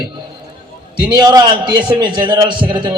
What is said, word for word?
তিনি orang T S M General Secretary